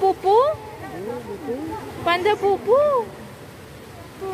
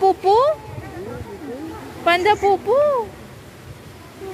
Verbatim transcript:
Pupu? Panda Pupu?